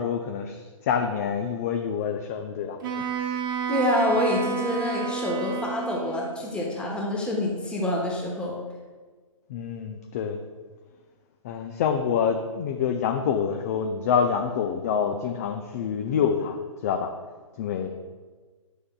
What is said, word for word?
时候可能家里面一窝一窝的生，对吧？对呀、啊，我已经在那里手都发抖了，去检查他们的生理器官的时候。嗯，对。嗯，像我那个养狗的时候，你知道养狗要经常去遛它，知道吧？因为